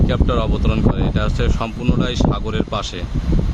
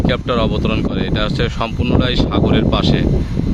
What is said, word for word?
Helicopter অবতরণ করে। এটা হচ্ছে সম্পূর্ণটাই সাগরের পাশে।